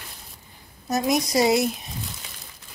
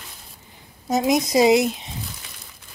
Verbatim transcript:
Let me see.